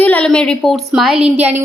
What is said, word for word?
Alamay reports, Smile India News.